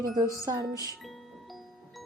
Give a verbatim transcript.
göstermiş.